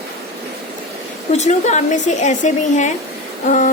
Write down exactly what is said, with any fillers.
कुछ लोग आप में से ऐसे भी हैं